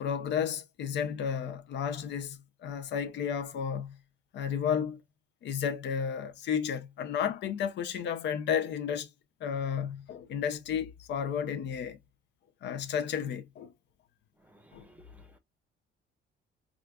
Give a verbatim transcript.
progress isn't uh, lost this uh, cycle of uh, uh, revolve is that uh, future and not pick the pushing of entire industry uh, industry forward in a uh, structured way.